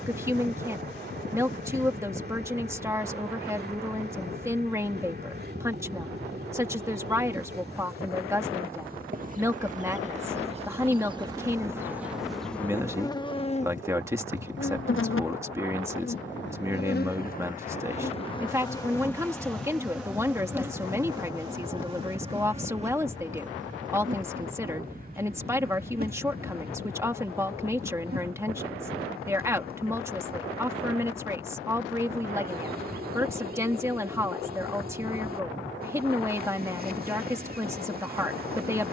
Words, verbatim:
of human kin. Milk two of those burgeoning stars overhead redolent in thin rain vapor, punch milk, such as those rioters will quaff in their guzzling den. Milk of madness, the honey milk of Canaan's land. Humility, like the artistic acceptance of all experiences, is merely a mode of manifestation. In fact, when one comes to look into it, the wonder is that so many pregnancies and deliveries go off so well as they do, all things considered, and in spite of our human shortcomings, which often balk nature in her intentions. They are out, tumultuously, off for a minute's race, all bravely legging it. Burks of Denzil and Hollis, their ulterior goal, hidden away by man in the darkest glimpses of the heart, but they abide.